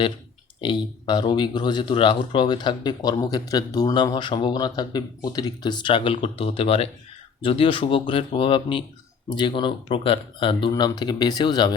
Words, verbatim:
এই রবি গ্রহ যেহেতু রাহুর প্রভাবে থাকবে, কর্মক্ষেত্রে দুর্নাম হওয়ার সম্ভাবনা থাকবে, অতিরিক্ত স্ট্রাগল করতে হতে পারে। যদিও শুভ গ্রহের প্রভাবে আপনি যে কোনো প্রকার দুর্নাম থেকে বেঁচেও যাবেন।